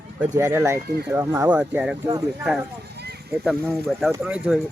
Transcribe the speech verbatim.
જ્યારે લાઇટિંગ કરવામાં આવે ત્યારે કેવું દેખાય એ તમને હું બતાવું. તમે જોઈ